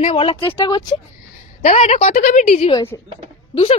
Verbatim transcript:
বলার চেষ্টা করছি। দাদা এটা কত কেবি ডিজি রয়েছে? দুশো